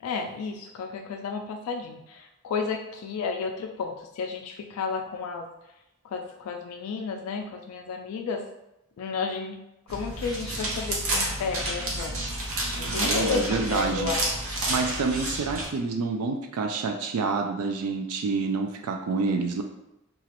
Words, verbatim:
É, isso, qualquer coisa dá uma passadinha. Coisa que, aí outro ponto, se a gente ficar lá com as, com as, com as meninas, né, com as minhas amigas, hum, a gente, como que a gente vai saber se tem febre ou não? É Entendeu? verdade. Mas também, será que eles não vão ficar chateados da gente não ficar com eles?